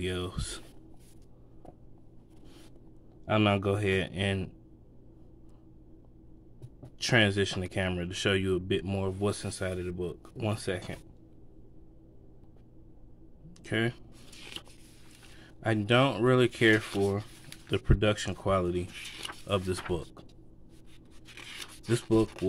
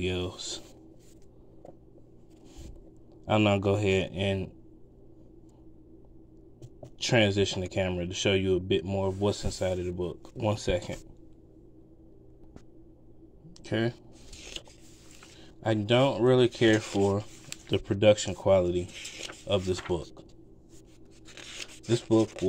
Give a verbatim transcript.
else. I'm gonna go ahead and transition the camera to show you a bit more of what's inside of the book. One second. Okay. I don't really care for the production quality of this book. This book